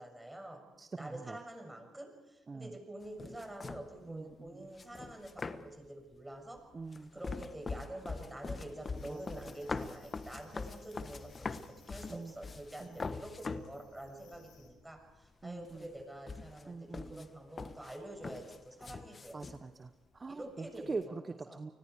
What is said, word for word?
잖아요, 진짜 나를 궁금해. 사랑하는 만큼. 근데 음. 이제 본인 그 사람이 어떻게 보면은 본인이 사랑하는 방법을 제대로 몰라서 음. 그런 게 되게 아등바등 나는 괜찮고 너는 안 괜찮아. 이렇게 나한테 상처 주는 건 어떻게 할 수 없어. 절대 안 돼. 이렇게 될 거라는 생각이 드니까 아유 그래 내가 이 사람한테 또 그런 방법을 또 알려줘야지. 또 사랑해 줘야지. 맞아, 맞아. 이렇게 어떻게 되는 것 그렇게 딱 같아서. 정